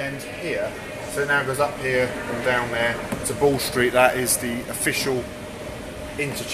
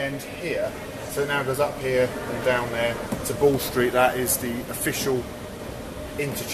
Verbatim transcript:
And here, so it now goes up here and down there to Ball Street. That is the official interchange.